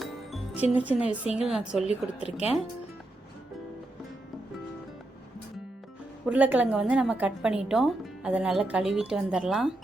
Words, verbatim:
சின்ன சின்ன விஷயங்கள் நான் சொல்லி கொடுத்துருக்கேன். உருளைக்கிழங்கு வந்து நம்ம கட் பண்ணிட்டோம், அதை நல்லா கழுவிட்டு வந்துடலாம்.